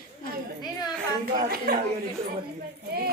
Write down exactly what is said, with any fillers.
నేను